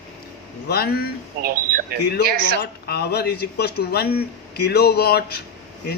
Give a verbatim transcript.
one yes, kilowatt yes, hour is equals to one kilowatt